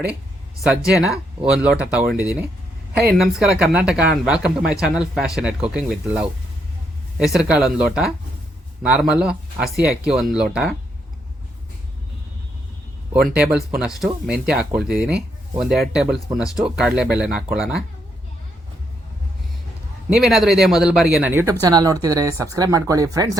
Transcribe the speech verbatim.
ನೋಡಿ ಸಜ್ಜೆನ ಒಂದು ಲೋಟ ತಗೊಂಡಿದ್ದೀನಿ. ಹೇ ನಮಸ್ಕಾರ Karnataka and welcome to my channel fashion at cooking with love. ಹೆಸರು ಕಾಳು ಒಂದು ಲೋಟ, ನಾರ್ಮಲ್ಲು ಹಸಿ ಅಕ್ಕಿ ಒಂದು ಲೋಟ, ಒಂದು ಟೇಬಲ್ ಸ್ಪೂನಷ್ಟು ಮೆಂತ್ಯ ಹಾಕ್ಕೊಳ್ತಿದ್ದೀನಿ, ಒಂದೆರಡು ಟೇಬಲ್ ಸ್ಪೂನಷ್ಟು ಕಡಲೆಬೇಳೆನ ಹಾಕ್ಕೊಳ್ಳೋಣ. ನೀವೇನಾದರೂ ಇದೇ ಮೊದಲ ಬಾರಿಗೆ ನಾನು ಯೂಟ್ಯೂಬ್ ಚಾನಲ್ ನೋಡ್ತಿದ್ರೆ ಸಬ್ಸ್ಕ್ರೈಬ್ ಮಾಡ್ಕೊಳ್ಳಿ ಫ್ರೆಂಡ್ಸ್.